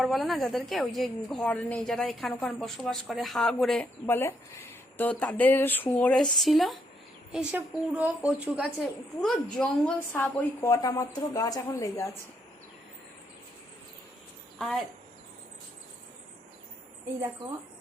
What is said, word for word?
বলে না যাদেরকে, ওই যে ঘর নেই, যারা এখানে ওখানে বসবাস করে, হা করে বলে, তো তাদের শুয়োর এসেছিল, এসে পুরো কচু গাছে পুরো জঙ্গল সাপ, ওই কটা মাত্র গাছ এখন লেগে আছে। আর এই দেখো